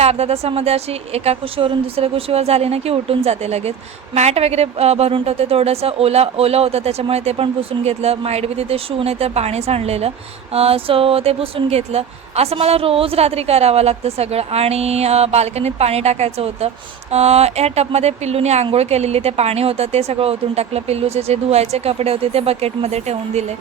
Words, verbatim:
अर्धा तासामध्ये अशी एका कुशीवरून दुसऱ्या कुशीवर झाली ना की उठून जाते लगेच. मॅट वगैरे भरून ठेवते, थोडंसं ओला ओलं होतं त्याच्यामुळे ते पण पुसून घेतलं. माईट बी तिथे शू नाही तर पाणी सांडलेलं, सो ते पुसून घेतलं. असं मला रोज रात्री करावं लागतं सगळं. आणि बाल्कनीत पाणी टाकायचं होतं. ह्या टबमध्ये पिल्लूने आंघोळ केलेली, ते पाणी होतं ते सगळं ओतून टाकलं. पिल्लूचे जे धुवायचे कपडे होते ते बकेटमध्ये ठेवून दिले.